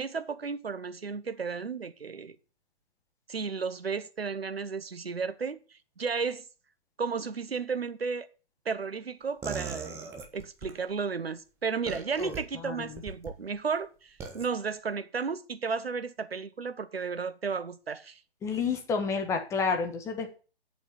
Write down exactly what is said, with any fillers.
esa poca información que te dan de que si los ves te dan ganas de suicidarte, ya es como suficientemente terrorífico para explicar lo demás. Pero mira, ya ni te quito más tiempo. Mejor nos desconectamos y te vas a ver esta película porque de verdad te va a gustar. Listo, Melba, claro. Entonces,